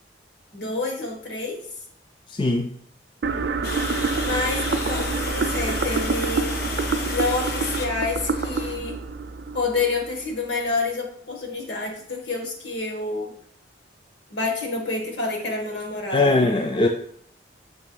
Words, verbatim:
Dois ou três? Sim. Mas então você teve não oficiais que poderiam ter sido melhores oportunidades do que os que eu bati no peito e falei que era meu namorado. É,